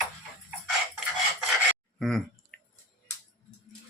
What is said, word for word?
Hmm.